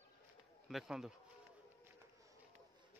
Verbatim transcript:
देखो